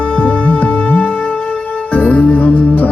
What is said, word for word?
(no speech)